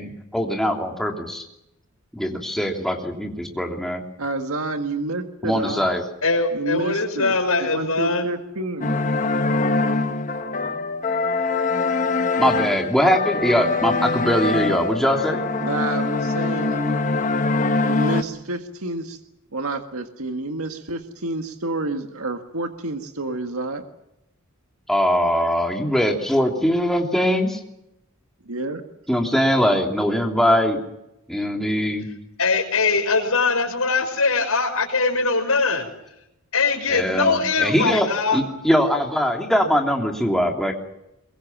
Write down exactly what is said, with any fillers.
holding out on purpose, getting upset about to rebuke this brother, man. Azan, you missed it. Come on inside. And, and what it sound like, Azan? My bad. What happened? Yeah, my, I could barely hear y'all. What y'all say? Nah, I'm saying you missed fifteen. Well, not fifteen. You missed fifteen stories or fourteen stories, huh? Uh, you read fourteen of them things? Yeah. You know what I'm saying? Like, no invite. You know what I mean? Hey, hey, Azan, that's what I said. I, I came in on nine. Ain't getting yeah. no invite. He got, he, yo, I, he got my number too, I, like.